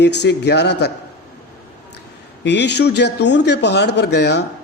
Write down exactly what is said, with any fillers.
एक से ग्यारह तक। यीशु जैतून के पहाड़ पर गया